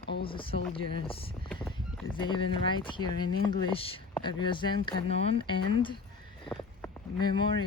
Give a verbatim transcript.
all the soldiers. They even write here in English, Ryuzen Canon and Memorial.